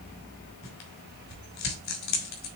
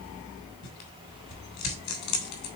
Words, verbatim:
(no speech)